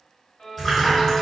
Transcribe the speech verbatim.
(no speech)